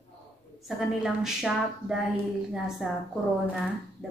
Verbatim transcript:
sa kanilang shop dahil nga sa corona.